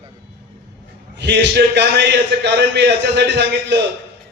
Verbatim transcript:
ही estate का नाही याचं कारण मी याच्यासाठी सांगितलं